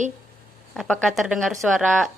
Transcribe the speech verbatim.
Apakah terdengar suara